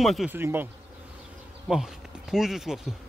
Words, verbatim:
만 쏘였어 지금 막 막 보여줄 수가 없어.